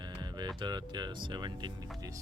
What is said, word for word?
weather અત્યારે seventeen degrees